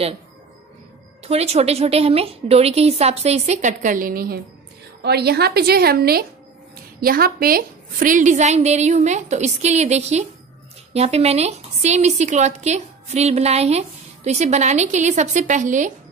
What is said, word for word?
थोड़े छोटे छोटे हमें डोरी के हिसाब से इसे कट कर लेनी है। और यहाँ पे जो है हमने यहाँ पे फ्रिल डिजाइन दे रही हूं मैं, तो इसके लिए देखिए यहाँ पे मैंने सेम इसी क्लॉथ के फ्रिल बनाए हैं। तो इसे बनाने के लिए सबसे पहले